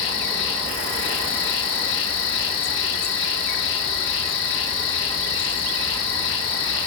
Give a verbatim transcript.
(no speech)